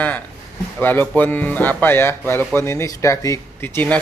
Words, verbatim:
walaupun apa ya, walaupun ini sudah di, di Cina